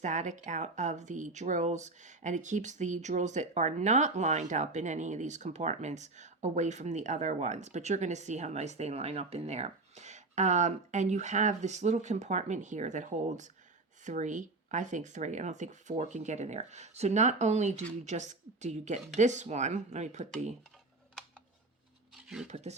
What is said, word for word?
static out of the drills, and it keeps the drills that are not lined up in any of these compartments away from the other ones. But you're going to see how nice they line up in there. Um, and you have this little compartment here that holds three, I think three, I don't think four can get in there. So not only do you just, do you get this one, let me put the, let me put this